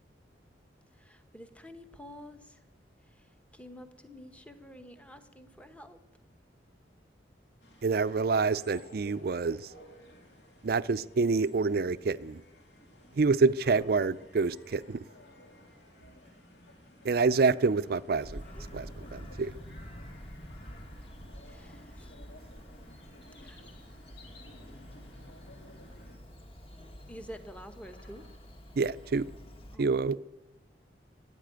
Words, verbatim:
With his tiny paws, came up to me shivering and asking for help. And I realized that he was not just any ordinary kitten. He was a jaguar ghost kitten. And I zapped him with my plasma, this plasma gun too. You said the last word is two? Yeah, two. T O O.